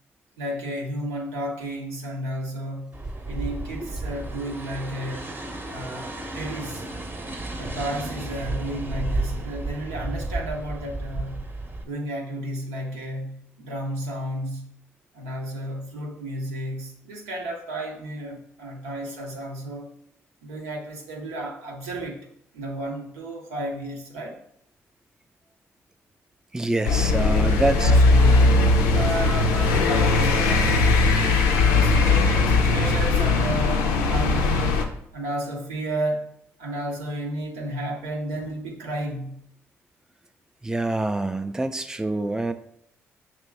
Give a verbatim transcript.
like a human talkings and also any kids uh, doing like a uh, tennis, the toys is uh, doing like this. They, they really understand about that uh, doing activities like uh, drum sounds and also flute musics. This kind of toy mu- uh, toys is also doing activities. They will uh, observe it in the one to five years, right? Yes, uh, that's Yes, uh, they participate in situa- situations and uh, conflict and also fear and also anything happen, then will be crying. yeah, that's true. And